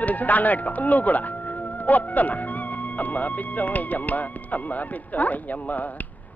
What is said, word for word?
నువ్వు కూడా వస్తున్నా. అమ్మా పిచ్చమయ్యమ్మ, అమ్మా పిచ్చమయ్యమ్మ.